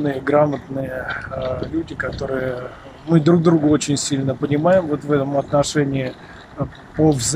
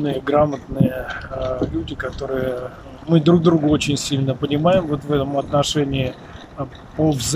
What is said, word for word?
Грамотные э, люди, которые мы друг друга очень сильно понимаем вот в этом отношении по взаимодействию.